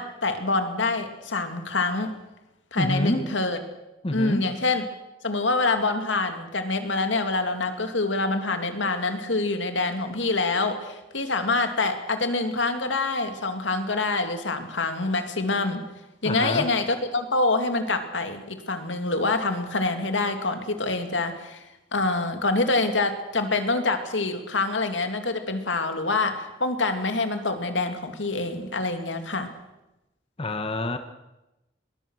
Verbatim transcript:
แตะบอลได้สามครั้งภายในหนึ่งเทิร์นอืมอย่างเช่นสมมุติว่าเวลาบอลผ่านจากเน็ตมาแล้วเนี่ยเวลาเรานับก็คือเวลามันผ่านเน็ตมานั้นคืออยู่ในแดนของพี่แล้วพี่สามารถแตะอาจจะหนึ่งครั้งก็ได้สองครั้งก็ได้หรือสามครั้งแม็กซิมัมยังไงยังไงก็คือต้องโต้ให้มันกลับไปอีกฝั่งหนึ่งหรือว่าทำคะแนนให้ได้ก่อนที่ตัวเองจะเอ่อก่อนที่ตัวเองจะจำเป็นต้องจับสี่ครั้งอะไรเงี้ยนั่นก็จะเป็นฟาวล์หรือว่าป้องกันไม่ให้มันตกในแดนของพี่เองอะไรเงี้ยค่ะอ่า